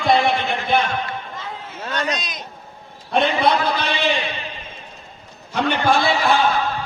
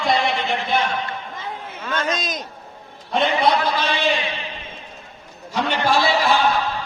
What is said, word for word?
जाएगा टिकट क्या? नहीं। अरे बात बताइए, हमने पहले कहा